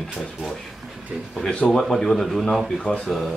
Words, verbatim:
Interest wash. Okay. Okay. So what what do you want to do now? Because uh,